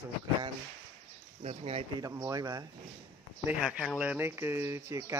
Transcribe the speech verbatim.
สงกรานต์ในថ្ងៃទី mười បាទនេះហាខាងលើនេះគឺជា